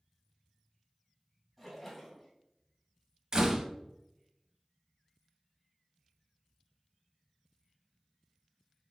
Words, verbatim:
(no speech)